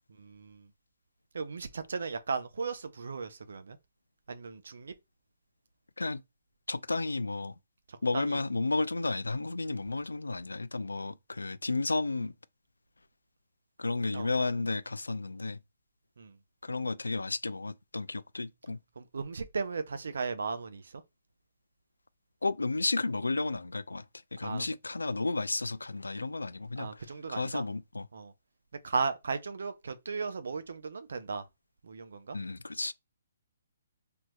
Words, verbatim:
음. 음식 자체는 약간 호였어, 불호였어, 그러면? 아니면 중립? 그냥 적당히 뭐 먹을 적당히. 만 못 먹을 정도는 아니다. 한국인이 못 먹을 정도는 아니다. 일단 뭐 그 딤섬 그런 게 어. 유명한 데 갔었는데 음. 그런 거 되게 맛있게 먹었던 기억도 있고 그럼 음식 때문에 다시 갈 마음은 있어? 꼭 음식을 먹으려고는 안 갈 것 같아. 그러니까 아, 음, 음식 하나가 너무 맛있어서 간다 이런 건 아니고 그냥 아, 그 정도는 가서 아니다? 뭐, 어, 어. 근데 가, 갈 정도, 곁들여서 먹을 정도는 된다. 뭐 이런 건가? 음, 음, 그렇지.